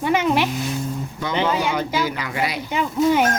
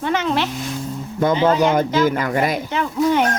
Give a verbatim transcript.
มานั่งไหมบ่บ่บ่ยืนเอาก็ได้เจ้าเมื่อย